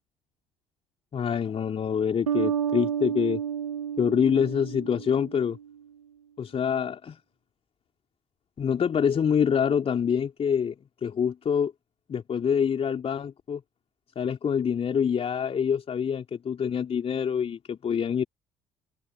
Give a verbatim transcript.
Ay, no, no, veré qué triste, qué, qué horrible esa situación, pero, o sea, ¿no te parece muy raro también que, que justo después de ir al banco sales con el dinero y ya ellos sabían que tú tenías dinero y que podían ir?